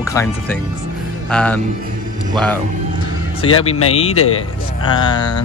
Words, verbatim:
all kinds of things. Um, wow. So yeah, we made it, and